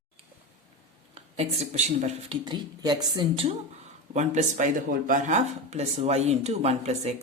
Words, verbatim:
Next question number fifty-three. X into one plus y the whole power half plus y into one plus x